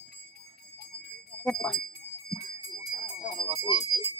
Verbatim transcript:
Keep on.